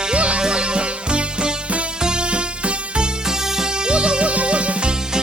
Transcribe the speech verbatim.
(no speech)